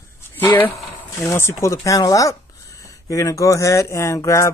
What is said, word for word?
here, and once you pull the panel out, you're going to go ahead and grab